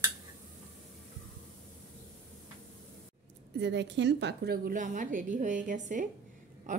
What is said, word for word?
যে দেখেন পাকুড়াগুলো আমার রেডি হয়ে গেছে।